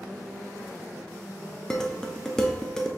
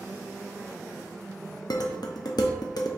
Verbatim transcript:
(no speech)